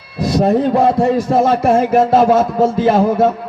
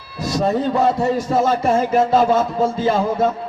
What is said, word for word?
सही बात है, इस साला कहीं गंदा बात बोल दिया होगा।